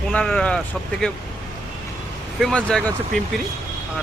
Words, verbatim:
ওনার সব থেকে ফেমাস জায়গা হচ্ছে পিম্পিরি।